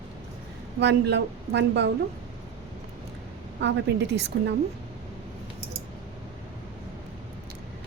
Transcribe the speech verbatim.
One బ్లౌ one bowl ఆవపిండి తీసుకున్నాము.